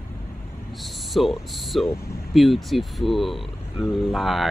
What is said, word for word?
So, so beautiful life.